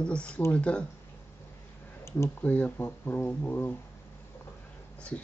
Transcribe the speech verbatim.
этот слой, да? Ну-ка я попробую.